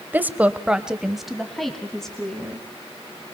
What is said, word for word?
This book brought Dickens to the height of his career.